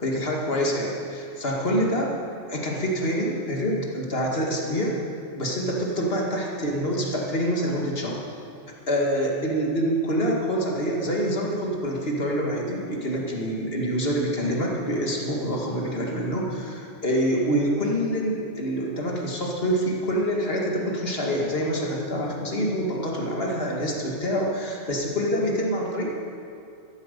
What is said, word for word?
فدي كانت حاجة كويسة يعني. فكل ده كان في training period بتاع تلات أسابيع، بس أنت بتفضل بقى تحت الnotes بتاع الtraining مثلًا لمدة شهر. آآ ال ال كلها calls عادية زي نظام الprotocol، في dialer عادي بييجي لك ال الuser اللي بيكلمك باسمه والرقم اللي بييجي لك منه، آآ وكل اللي قدامك الsoftware فيه كل الحاجات اللي أنت بتخش عليها، زي مثلًا تعرف رصيده، طاقته اللي عملها، الhistory بتاعه، بس كل ده بيتم عن طريق